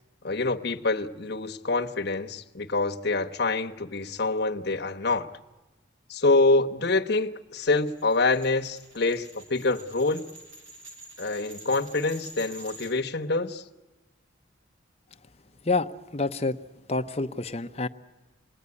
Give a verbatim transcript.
Uh, you know, people lose confidence because they are trying to be someone they are not. So, do you think self awareness plays a bigger role uh, in confidence than motivation does? Yeah, that's a thoughtful question. And